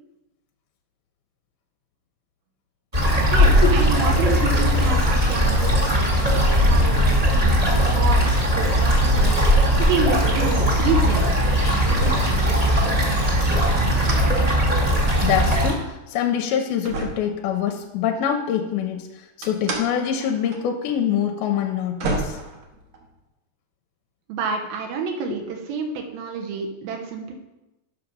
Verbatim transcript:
That's true. Some dishes used to take hours, but now take minutes. So technology should make cooking more common nowadays. But ironically, the same technology that simply